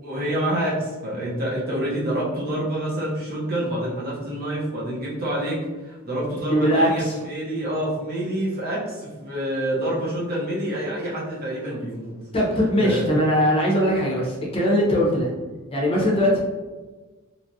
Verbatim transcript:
وهي معاها اكس، فانت انت اوريدي ضربته ضربه مثلا في الشوت جان، بعدين حذفت النايف، بعدين جبته عليك، ضربته ضربه تانية في بالاكس. ميلي، اه في ميلي، في اكس، في ضربه شوت جان ميلي، اي اي حد تقريبا بيموت. طب طب ماشي، طب آه، انا انا عايز اقول لك حاجه، بس الكلام اللي انت قلته ده، يعني مثلا دلوقتي